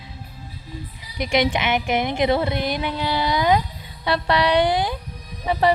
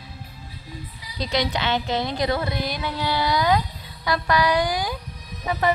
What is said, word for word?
cái kênh chạy cái cái rô ri nè ngơ apa apa